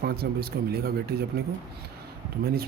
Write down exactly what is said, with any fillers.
पाँच नंबर इसका मिलेगा वेटेज अपने को। तो मैंने